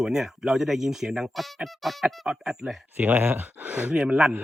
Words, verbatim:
สวนเนี่ยเราจะได้ยินเสียงดังออดแอดออดแอดออดแอดเลยเสียงอะไรฮะเสียงทุเรียนมันลั่น